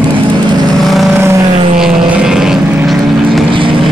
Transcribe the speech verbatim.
(no speech)